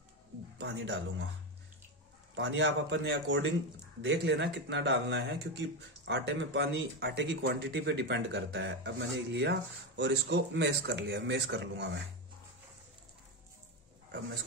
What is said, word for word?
पानी डालूंगा। पानी आप अपने अकॉर्डिंग देख लेना कितना डालना है, क्योंकि आटे में पानी आटे की क्वांटिटी पे डिपेंड करता है। अब मैंने लिया और इसको मैश कर लिया, मैश कर लूंगा मैं। अब मैं